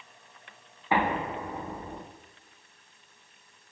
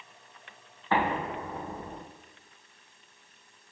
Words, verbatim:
(no speech)